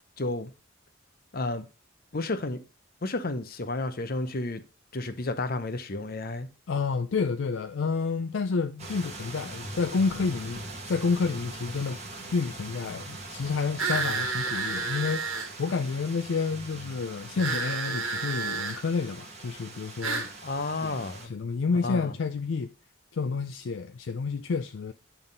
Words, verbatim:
就呃不是很不是很喜欢让学生去就是比较大范围的使用 A I。嗯，对的，对的，嗯，但是并不存在，在工科领域，在工科领域其实真的并不存在，其实还相反还挺鼓励的，因为我感觉那些就是现学 A I 的只会有文科类的吧，就是比如说写啊写东西，因为现在 啊 ChatGPT 这种东西写写东西确实